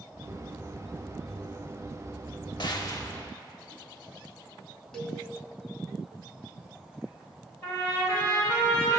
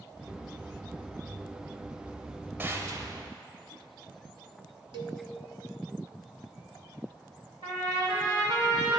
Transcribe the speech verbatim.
(no speech)